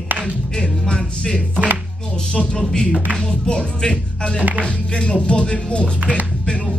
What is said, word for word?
El, el man se fue, nosotros vivimos por fe, aleluya, que no podemos ver, pero